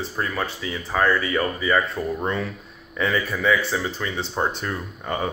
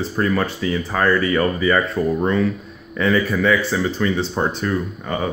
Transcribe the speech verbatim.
It's pretty much the entirety of the actual room, and it connects in between this part too. Uh,